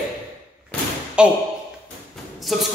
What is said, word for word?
Oh, subscribe.